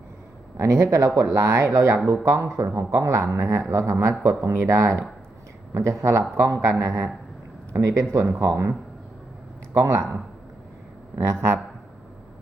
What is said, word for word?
อันนี้ถ้าเกิดเรากดไลฟ์เราอยากดูกล้องส่วนของกล้องหลังนะฮะเราสามารถกดตรงนี้ได้มันจะสลับกล้องกันนะฮะอันนี้เป็นส่วนของกล้องหลังนะครับ